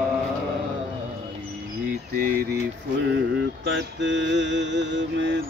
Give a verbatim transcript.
तेरी फुरकत में